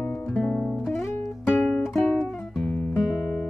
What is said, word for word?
(no speech)